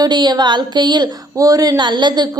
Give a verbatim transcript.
வாழ்க்கையில் ஒரு நல்லது